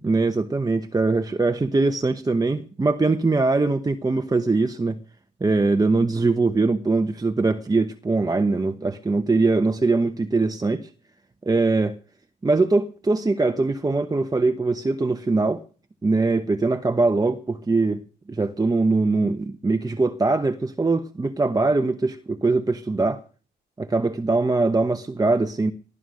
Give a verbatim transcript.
Né, exatamente, cara. Eu acho, eu acho interessante também. Uma pena que minha área não tem como eu fazer isso, né? É, de eu não desenvolver um plano de fisioterapia tipo online, né? Não- acho que não teria, não seria muito interessante. É, mas eu tô, tô assim, cara. Tô me formando, como eu falei pra você, tô no final, né? Pretendo acabar logo porque já tô num, num- num- meio que esgotado, né? Porque você falou muito trabalho, muitas coisas para estudar, acaba que dá uma, dá uma sugada, assim.